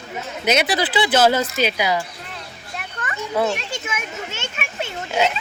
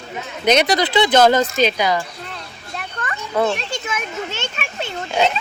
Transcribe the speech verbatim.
দেখেছো দুষ্টু? জলহস্তি এটা। ও